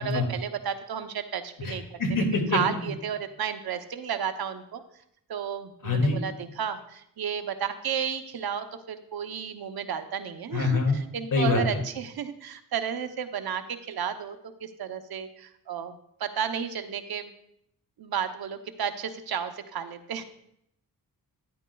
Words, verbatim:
अगर हाँ, पहले बताते तो हम शायद टच भी नहीं करते, लेकिन खा लिए थे और इतना इंटरेस्टिंग लगा था उनको। तो हाँ उन्होंने जी। बोला, देखा, ये बता के ही खिलाओ तो फिर कोई मुंह में डालता नहीं है। हाँ, हाँ, इनको सही अगर बात है। अच्छे तरह से बना के खिला दो तो किस तरह से अ, पता नहीं चलने के बाद वो लोग कितना अच्छे से चाव से खा लेते हैं।